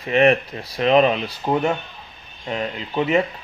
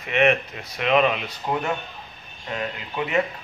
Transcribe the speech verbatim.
فئات السيارة السكودا الكودياك